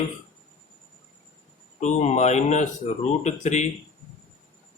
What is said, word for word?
to minus root three